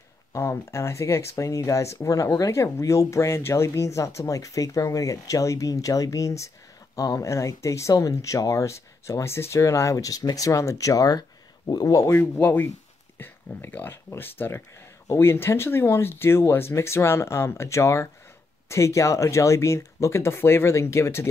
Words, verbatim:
Um, and I think I explained to you guys, we're not, we're gonna get real brand jelly beans, not some like fake brand. We're gonna get jelly bean jelly beans. Um, and I they sell them in jars. So my sister and I would just mix around the jar. What we what we, oh my god, what a stutter. What we intentionally wanted to do was mix around um a jar, take out a jelly bean, look at the flavor, then give it to the